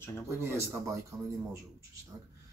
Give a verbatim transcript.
To nie jest ta bajka, my nie może uczyć, tak?